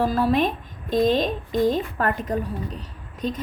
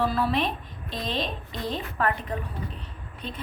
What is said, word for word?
दोनों में ए ए पार्टिकल होंगे, ठीक है।